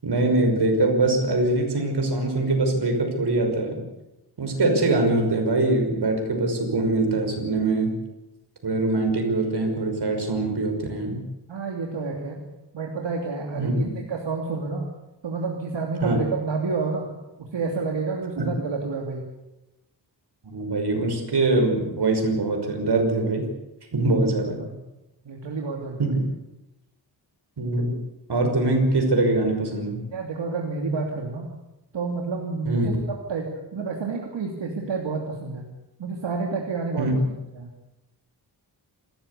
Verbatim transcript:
नहीं नहीं, ब्रेकअप बस अरिजीत सिंह का सॉन्ग सुन के बस ब्रेकअप थोड़ी आता है। उसके अच्छे गाने होते हैं भाई, बैठ के बस सुकून मिलता है सुनने में। थोड़े रोमांटिक भी होते हैं, थोड़े सैड सॉन्ग भी होते हैं। हाँ ये तो है खैर। बट पता है क्या है, अरिजीत हम्म, सिंह का सॉन्ग सुन लो ना, तो मतलब जिस आदमी का हाँ ब्रेकअप ना भी हुआ हो ना, उसे ऐसा लगेगा कि उसके साथ गलत हुआ है भाई। हाँ भाई, उसके वॉइस में बहुत है दर्द है भाई। बहुत ज़्यादा। लिटरली बहुत दर्द है भाई। हम्म। और तुम्हें किस तरह के गाने पसंद है? यार देखो, अगर मेरी बात करें ना, तो मतलब मुझे हम्म। सब टाइप, मतलब ऐसा नहीं कि कोई स्पेसिफिक टाइप बहुत पसंद है। मुझे सारे टाइप के गाने बहुत हम्म। पसंद है।